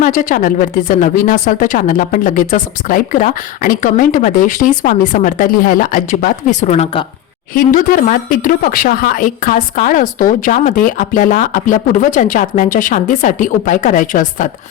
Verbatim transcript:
माझ्या चॅनलवरती जर नवीन असाल तर चॅनलला पण लगेच सबस्क्राइब करा आणि कमेंटमध्ये श्री स्वामी समर्थ लिहायला अजिबात विसरू नका। हिंदू धर्मात पितृपक्ष हा एक खास काळ असतो ज्यामध्ये आपल्याला आपल्या पूर्वजांच्या आत्म्यांच्या शांतीसाठी उपाय करायचे असतात।